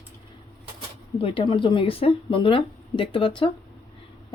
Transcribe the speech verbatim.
দইটা আমার জমে গেছে বন্ধুরা, দেখতে পাচ্ছ।